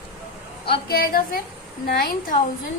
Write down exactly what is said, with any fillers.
अब क्या आएगा फिर नाइन थाउजेंड